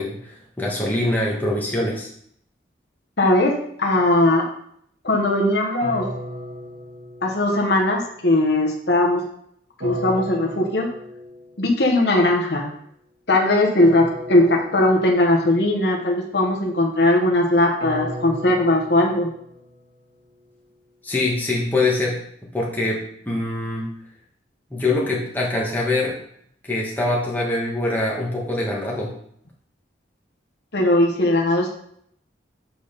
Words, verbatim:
gasolina y provisiones. ¿Sabes? Ah, cuando veníamos hace dos semanas que estábamos, que buscábamos el refugio, vi que hay una granja. Tal vez el, el tractor aún tenga gasolina, tal vez podamos encontrar algunas latas, conservas o algo. Sí, sí, puede ser, porque mm, yo lo que alcancé a ver que estaba todavía vivo era un poco de ganado. Pero ¿y si el ganado